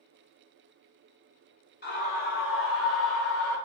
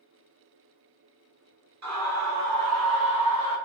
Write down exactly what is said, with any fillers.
(no speech)